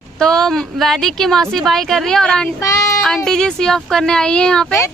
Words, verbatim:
तो वैदिक की मौसी बाय कर रही है और आंटी जी सी ऑफ करने आई है यहाँ पे।